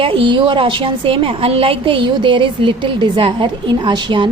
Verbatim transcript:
E U or ASEAN same है. Unlike the E U, there is little desire in ASEAN